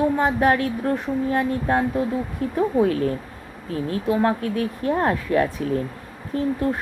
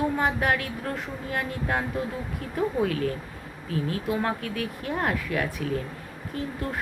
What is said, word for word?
তোমার দারিদ্র শুনিয়া নিতান্ত দুঃখিত হইলেন। তিনি তোমাকে দেখিয়া আসিয়াছিলেন, কিন্তু